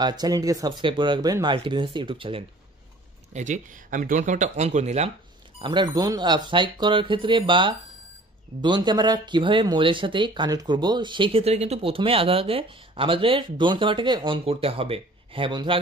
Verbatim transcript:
আর চ্যানেলটিকে সাবস্ক্রাইব করে রাখবেন মাল্টি বিজনেস ইউটিউব চ্যানেল। এই যে আমি ড্রোন ক্যামেরাটা অন করে নিলাম। আমরা ড্রোন ফ্লাই করার ক্ষেত্রে বা ড্রোন ক্যামেরা কিভাবে মোবাইলের সাথে কানেক্ট করব সেই ক্ষেত্রে কিন্তু প্রথমে আগে আগে আমাদের ড্রোন ক্যামেরাটাকে অন করতে হবে। হ্যাঁ বন্ধুরা,